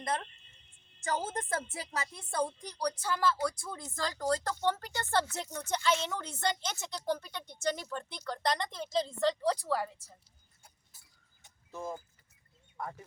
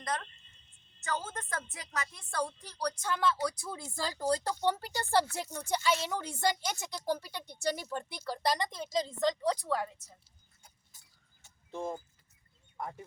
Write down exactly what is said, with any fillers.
અંદર ચૌદ સબ્જેક્ટમાંથી સૌથી ઓછામાં ઓછું રિઝલ્ટ હોય તો કોમ્પ્યુટર સબ્જેક્ટનું છે. આ એનું રીઝન એ છે કે કોમ્પ્યુટર ટીચરની ભરતી કરતા નથી એટલે રિઝલ્ટ ઓછું આવે છે. તો